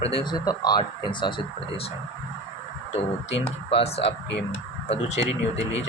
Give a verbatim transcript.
प्रदेश है तो आठ केंद्र शासित प्रदेश हैं। तो तीन के पास आपके पुडुचेरी, न्यू दिल्ली,